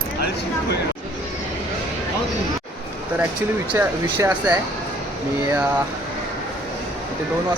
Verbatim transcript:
तर ॲक्च्युली विषय विषय असा आहे, मी इथे दोन वाजता